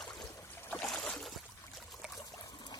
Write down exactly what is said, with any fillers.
(no speech)